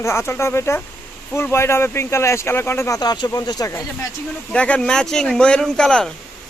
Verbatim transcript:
আঁচলটা হবে এটা ফুল হোয়াইট হবে, pink colour, ash colour contrast, মাত্র আটশো পঞ্চাশ টাকা। দেখেন ম্যাচিং মেরুন কালার,